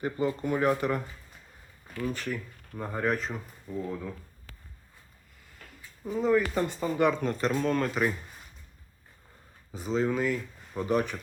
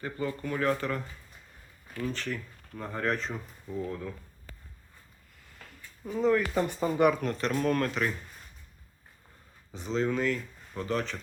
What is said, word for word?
теплоакумулятора, інший на гарячу воду. Ну і там стандартно термометри, зливний, подача